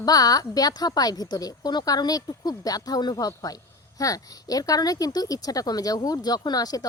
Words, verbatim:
বা ব্যথা পায়, ভিতরে কোনো কারণে একটু খুব ব্যথা অনুভব হয়, হ্যাঁ, এর কারণে কিন্তু ইচ্ছাটা কমে যায়। হুট যখন আসে